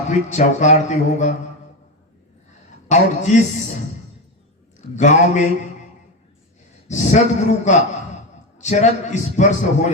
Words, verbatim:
काफी चौंकाते होगा। और जिस गांव में सदगुरु का चरण स्पर्श हो